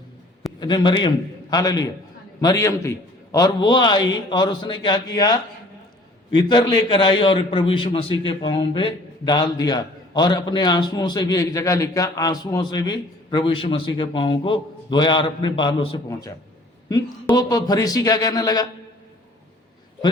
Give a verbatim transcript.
Maryam, hallelujah, Maryam थी। और वो आई और उसने क्या किया, इतर लेकर आई और प्रभु यीशु मसीह के पांवों पे डाल दिया। और अपने आंसुओं से भी, एक जगह लिखा, आंसुओं से भी प्रभु यीशु मसीह के पांवों को धोया और अपने बालों से पहुंचा। तो फरीसी क्या कहने लगा,